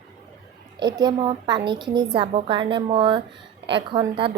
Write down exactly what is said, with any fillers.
এতিয়া মই পানীখিনি যাবৰ কাৰণে মই এঘণ্টা